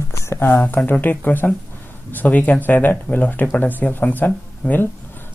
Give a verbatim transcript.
uh, contributive equation. So we can say that velocity potential function will